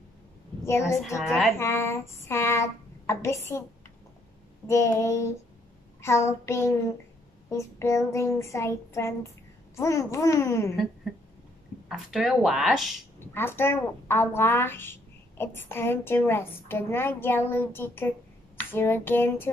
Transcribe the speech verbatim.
Yellow has had, has had a busy day helping his building site friends. Vroom, vroom. After a wash. After a wash, it's time to rest. Good night, Yellow Dicker. See you again tomorrow.